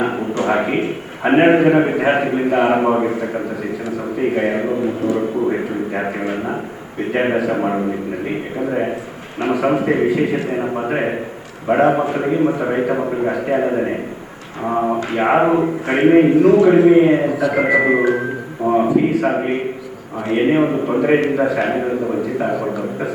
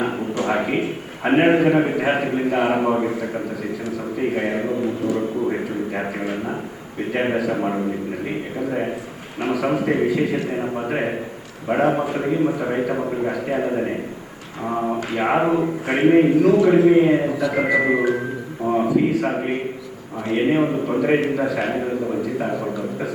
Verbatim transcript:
ಹುಟ್ಟುಹಾಕಿ ಹನ್ನೆರಡು ಜನ ವಿದ್ಯಾರ್ಥಿಗಳಿಂದ ಆರಂಭವಾಗಿರ್ತಕ್ಕಂಥ ಶಿಕ್ಷಣ ಸಂಸ್ಥೆ ಈಗ ಎರಡು ನೂರಕ್ಕೂ ಹೆಚ್ಚು ವಿದ್ಯಾರ್ಥಿಗಳನ್ನು ವಿದ್ಯಾಭ್ಯಾಸ ಮಾಡುವ ನಿಟ್ಟಿನಲ್ಲಿ, ಯಾಕಂದರೆ ನಮ್ಮ ಸಂಸ್ಥೆಯ ವಿಶೇಷತೆ ಏನಪ್ಪ ಅಂದರೆ ಬಡ ಮಕ್ಕಳಿಗೆ ಮತ್ತು ರೈತ ಮಕ್ಕಳಿಗೆ ಅಷ್ಟೇ ಅಲ್ಲದೇ ಯಾರು ಕಡಿಮೆ ಇನ್ನೂ ಕಡಿಮೆ ಅಂತಕ್ಕಂಥದ್ದು ಫೀಸ್ ಆಗಲಿ ಏನೇ ಒಂದು ತೊಂದರೆಯಿಂದ ಶಾಲೆಗಳಿಂದ ವಂಚಿತ ಆಗಿರ್ತಕ್ಕಂಥ